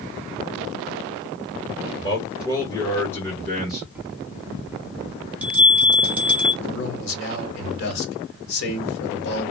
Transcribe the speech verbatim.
About twelve yards in advance. The room was now in dusk, save for the bulb